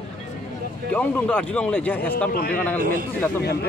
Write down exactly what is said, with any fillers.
Kiong dung da arjulong le ja estam tonte kana men tu sila tom hembre